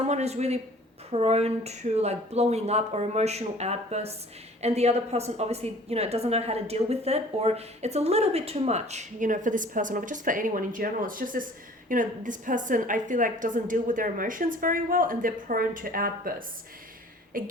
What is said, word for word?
someone is really prone to like blowing up or emotional outbursts, and the other person obviously, you know, doesn't know how to deal with it, or it's a little bit too much, you know, for this person, or just for anyone in general. It's just this, you know, this person, I feel like, doesn't deal with their emotions very well, and they're prone to outbursts.